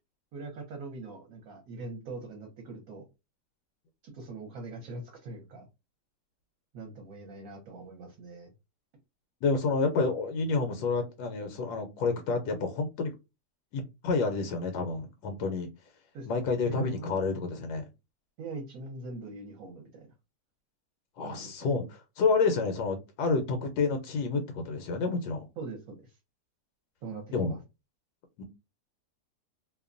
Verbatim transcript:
裏方のみのなんかイベントとかになってくると、ちょっとそのお金がちらつくというか、なんとも言えないなとは思いますね。でもその、やっぱりユニフォーム、それは、あの、そあのコレクターってやっぱ本当にいっぱいあれですよね、多分。本当に。そうですね。毎回出るたびに買われるってことですよね。部屋一面全部ユニフォームみたいな。あ、そう。それはあれですよね。その、ある特定のチームってことですよね、もちろそうです、そうです。そうなっん。てでも、きます。